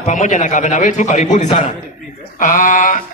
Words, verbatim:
pamoja na gavana wetu, karibuni sana. Ah